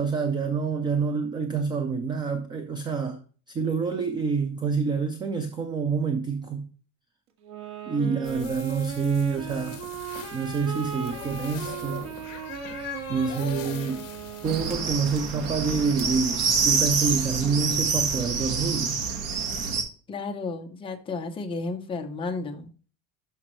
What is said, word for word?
O sea, ya no, ya no alcanzó a dormir nada. eh, O sea, si logro li- eh, conciliar el sueño es como un momentico. Y la verdad no sé, o sea, no sé si seguir con esto. No sé cómo porque no soy capaz de, de, de tranquilizar mi mente para poder dormir. Claro, ya te vas a seguir enfermando.